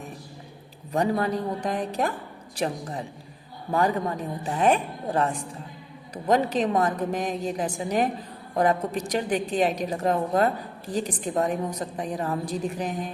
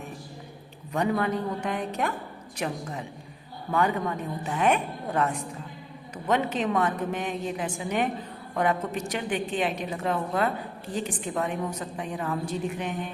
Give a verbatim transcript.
है। वन माने होता है क्या? जंगल। मार्ग माने होता है रास्ता। तो वन के मार्ग में ये लेसन है और आपको पिक्चर देख के आइडिया लग रहा होगा कि ये किसके बारे में हो सकता है। ये राम जी दिख रहे हैं।